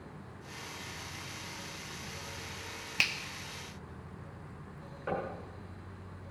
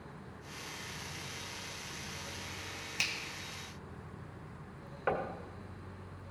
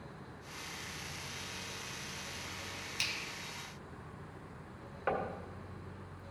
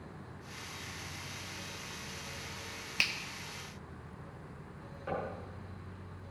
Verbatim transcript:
(no speech)